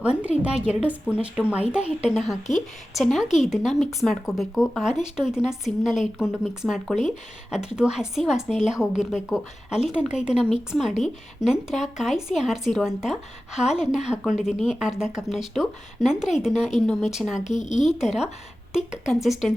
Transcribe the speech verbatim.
ಒಂದರಿಂದ ಎರಡು ಸ್ಪೂನಷ್ಟು ಮೈದಾ ಹಿಟ್ಟನ್ನು ಹಾಕಿ ಚೆನ್ನಾಗಿ ಇದನ್ನು ಮಿಕ್ಸ್ ಮಾಡ್ಕೋಬೇಕು. ಆದಷ್ಟು ಇದನ್ನು ಸಿಮ್ನಲ್ಲೇ ಇಟ್ಕೊಂಡು ಮಿಕ್ಸ್ ಮಾಡ್ಕೊಳ್ಳಿ. ಅದ್ರದ್ದು ಹಸಿ ವಾಸನೆ ಎಲ್ಲ ಹೋಗಿರಬೇಕು. ಅಲ್ಲಿ ತನಕ ಇದನ್ನು ಮಿಕ್ಸ್ ಮಾಡಿ ನಂತರ ಕಾಯಿಸಿ ಆರಿಸಿರುವಂಥ ಹಾಲನ್ನು ಹಾಕ್ಕೊಂಡಿದ್ದೀನಿ ಅರ್ಧ ಕಪ್ನಷ್ಟು. ನಂತರ ಇದನ್ನು ಇನ್ನೊಮ್ಮೆ ಚೆನ್ನಾಗಿ ಈ ಥರ ತಿಕ್ ಕನ್ಸಿಸ್ಟೆನ್ಸಿ